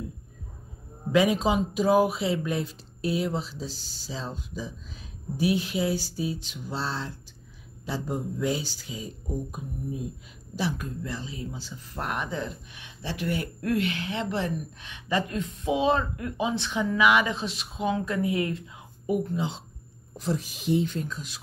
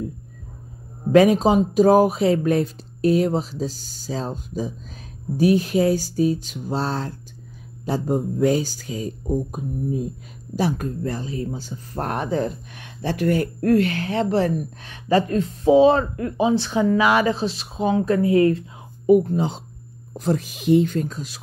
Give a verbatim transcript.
Ben ik ontrouw, gij blijft eeuwig dezelfde, die gij steeds waart. Dat bewijst gij ook nu. Dank u wel, Hemelse Vader, dat wij u hebben, dat u voor u ons genade geschonken heeft, ook nog vergeving geschonken.